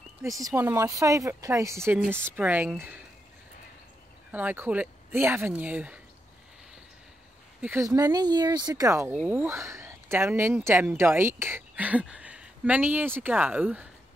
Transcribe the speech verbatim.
This is one of my favourite places in the spring, and I call it the Avenue, because many years ago, down in Demdike, many years ago,